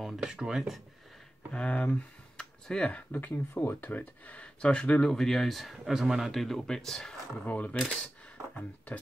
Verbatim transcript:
and destroy it. Um, so yeah, looking forward to it. So I shall do little videos as and when I do little bits with all of this and test